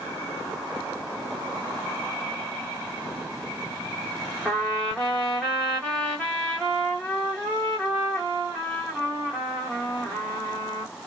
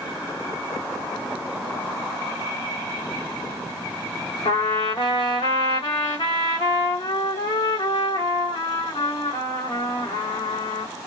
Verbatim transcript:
(no speech)